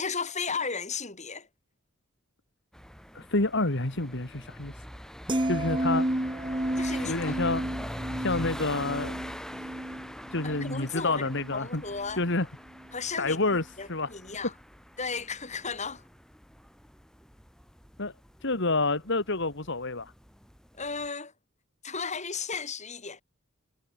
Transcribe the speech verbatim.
他说非二元性别。非二元性别是啥意思？就是他，就是有点像像那个，就是你知道的那个，就是 diverse 是吧？一样，对，可可能。那这个那这个无所谓吧？嗯，咱们还是现实一点。